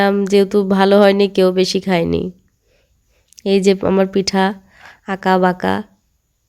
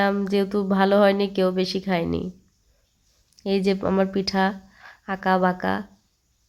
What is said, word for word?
যেহেতু ভালো হয়নি কেউ বেশি খায়নি। এই যে আমার পিঠা আঁকা বাঁকা